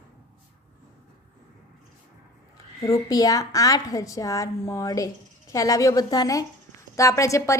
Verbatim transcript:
રૂપિયા આઠ હજાર મળે। ખ્યાલ આવ્યો બધાને? તો આપણે જે